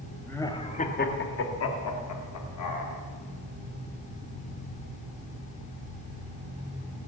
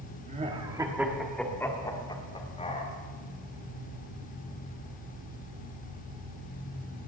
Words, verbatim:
(no speech)